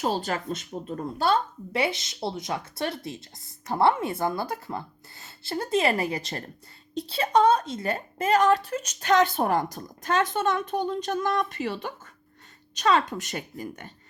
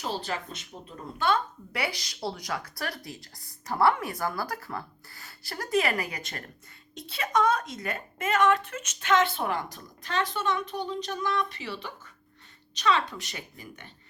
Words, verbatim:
olacakmış bu durumda? beş olacaktır diyeceğiz. Tamam mıyız? Anladık mı? Şimdi diğerine geçelim. iki a ile b artı üç ters orantılı. Ters orantı olunca ne yapıyorduk? Çarpım şeklinde.